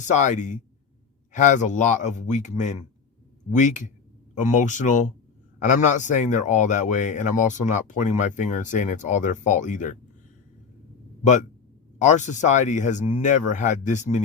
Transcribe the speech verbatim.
society has a lot of weak men, weak, emotional, and I'm not saying they're all that way, and I'm also not pointing my finger and saying it's all their fault either. But our society has never had this many